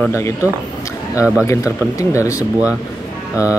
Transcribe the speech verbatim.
Produk itu uh, bagian terpenting dari sebuah uh,